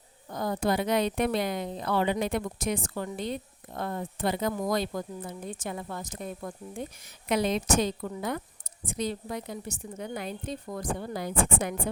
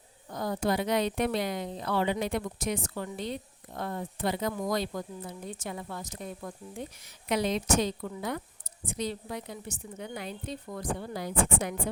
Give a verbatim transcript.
త్వరగా అయితే మీ ఆర్డర్ని అయితే బుక్ చేసుకోండి. త్వరగా మూవ్ అయిపోతుందండి, చాలా ఫాస్ట్గా అయిపోతుంది. ఇంకా లేట్ చేయకుండా స్క్రీన్ పై కనిపిస్తుంది కదా nine three four seven nine six nine seven